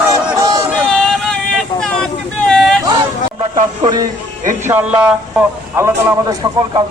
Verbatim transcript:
আমরা কাজ করি ইনশাআল্লাহ আল্লাহ তাআলা আমাদের সকল কাজ